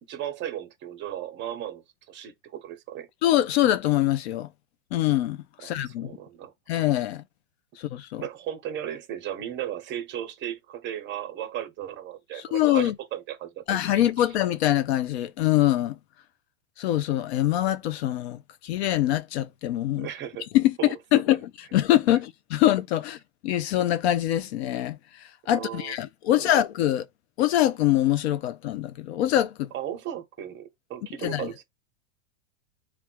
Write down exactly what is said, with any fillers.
一番最後の時もじゃあ、まあまあの年ってことですかね。そう、そうだと思いますよ。うん。あ、最後の。そうなんだ。ええ。そうそう。なんか本当にあれですね、じゃあみんなが成長していく過程が分かるドラマみたいな、割とハリー・そう、ポッターみたいな感じだったあ、りすハリー・ポッるんですね。ターみたいな感じ。うん。そうそう。エマ・ワトソン、綺麗になっちゃってもう。そうですよね。本当、いやそんな感じですね。あとね、あオザーク、オザークも面白かったんだけど、オザークっあ、あ、小沢くん、あ聞いたてないです。ことあるんです。